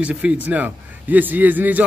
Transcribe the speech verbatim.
Use the feeds now. Yes, he is, and he's on.